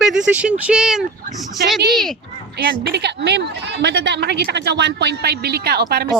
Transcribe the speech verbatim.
pwede si Shinchin. Steady. Ayan, bili ka. May madada, makikita ka dyan one point five, bili ka. O para may